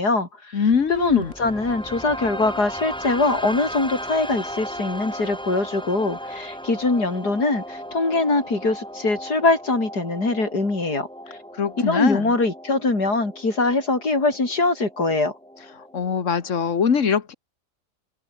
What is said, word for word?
해요. 표본 음. 오차는 조사 결과가 실제와 어느 정도 차이가 있을 수 있는지를 보여주고, 기준 연도는 통계나 비교 수치의 출발점이 되는 해를 의미해요. 이런 그렇구나. 용어를 익혀두면 기사 해석이 훨씬 쉬워질 거예요. 어, 맞아. 오늘 이렇게